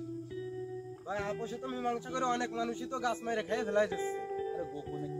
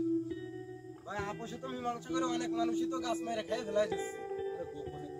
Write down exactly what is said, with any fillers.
ভাই আপোষে তো মীমাংসা করে অনেক মানুষই তো গাছ মেরে খেয়ে ফেলাই দিচ্ছে।